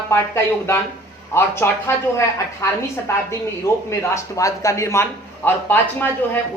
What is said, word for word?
part का योगदान, और चौथा जो है अठारहवीं शताब्दी में यूरोप में राष्ट्रवाद का निर्माण, और पांचवा जो है